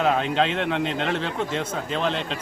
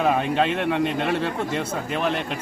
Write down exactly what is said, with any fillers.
ಹಿಂಗಾಗಿದೆ. ನನ್ನ ನೆರಳಬೇಕು. ದೇವಸ್ಥಾನ ದೇವಾಲಯ